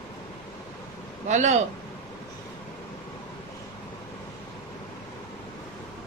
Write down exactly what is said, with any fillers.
বলো।